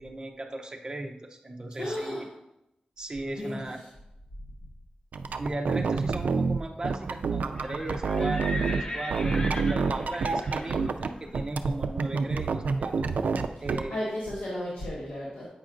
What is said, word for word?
tiene catorce créditos, entonces sí, sí es una... Y el resto sí son un poco más básicas, como tres, cuatro, tres, cuatro, la otra es Hamilton, que tiene como nueve créditos. Eh, a ver, eso suena muy chévere, la verdad.